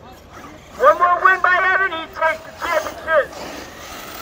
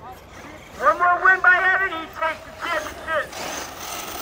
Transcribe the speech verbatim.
One more win by Ebony takes the championship.